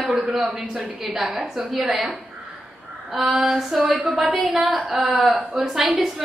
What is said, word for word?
கொடுக்கணும் அப்படினு சொல்லிட்டு கேட்டாங்க. So here I am. So இப்போ பாத்தீங்கன்னா ஒரு சயின்டிஸ்ட்